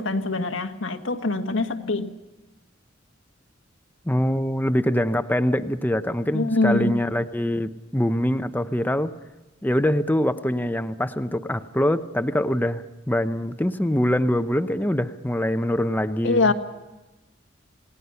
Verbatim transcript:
kan sebenarnya. Nah itu penontonnya sepi. Oh, lebih ke jangka pendek gitu ya Kak. Mungkin Hmm. sekalinya lagi booming atau viral, ya udah itu waktunya yang pas untuk upload. Tapi kalau udah banyak, mungkin sebulan dua bulan kayaknya udah mulai menurun lagi. Iya,